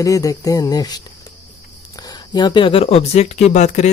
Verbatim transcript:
चलिए देखते हैं नेक्स्ट। यहाँ पे अगर ऑब्जेक्ट की बात करें